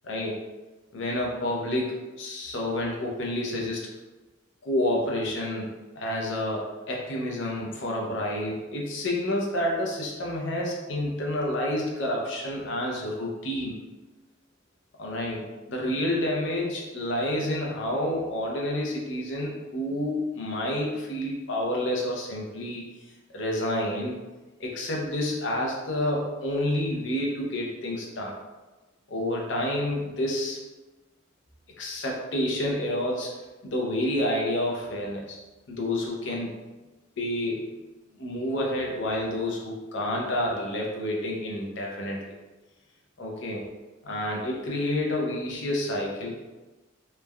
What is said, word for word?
right? When a public servant openly suggests cooperation as a euphemism for a bribe, it signals that the system has internalized corruption as routine. All right. The real damage lies in how ordinary citizens who might feel powerless or simply resign accept this as the only way to get things done. Over time, this acceptation erodes the very idea of fairness. Those who can pay move ahead while those who can't are left waiting indefinitely. Okay. And it create a vicious cycle.